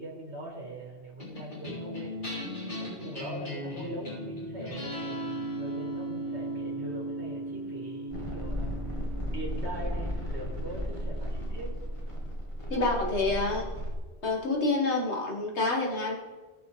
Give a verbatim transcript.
Thì nó sẽ nếu như là người không nên cũng đó là hồi lúc mình sẽ người dân thông sẽ bị ảnh hưởng với này chi phí điện đài này lượng bớt sẽ phải tiếp. Thì bạn có thể uh, thu tiền uh, món cá chẳng hạn.